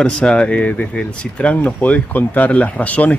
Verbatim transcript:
Eh, desde el Citran, ¿nos podés contar las razones